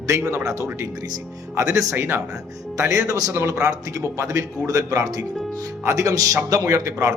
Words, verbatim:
ദൈവം നമ്മുടെ authority increase ചെയ്യും. അതിന്റെ സൈനാണ് തലേ ദിവസം നമ്മൾ പ്രാർത്ഥിക്കുമ്പോൾ പതിവിൽ കൂടുതൽ പ്രാർത്ഥിക്കുന്നു, അധികം ശബ്ദം ഉയർത്തി പ്രാർത്ഥിക്കുന്നു.